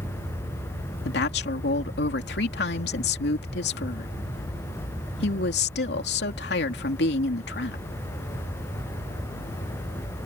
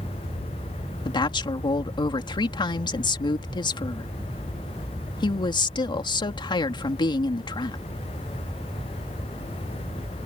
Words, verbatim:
The bachelor rolled over three times and smoothed his fur. He was still so tired from being in the trap.